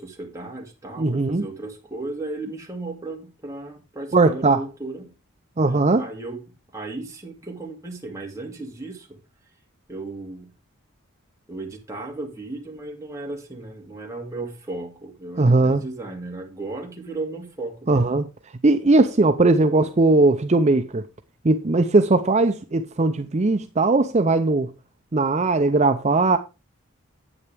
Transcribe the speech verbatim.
sociedade e tal, para fazer Uhum. outras coisas. Aí ele me chamou para participar da Cortar. produtora. Aham. Aí eu, aí sim que eu comecei. Mas antes disso, eu, eu editava vídeo, mas não era assim, né? Não era o meu foco. Eu era mais Aham. designer. Agora que virou meu foco mesmo. Aham. E, e assim, ó, por exemplo, eu gosto com videomaker. E- mas você só faz edição de vídeo e tal, ou você vai no, na área gravar?